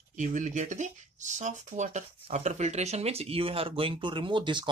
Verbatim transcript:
you will get the soft water. After filtration means you are going to remove this